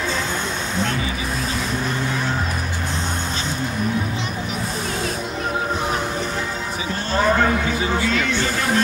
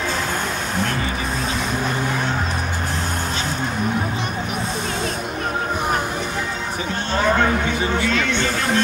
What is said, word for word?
Güzel olsun yapıyor.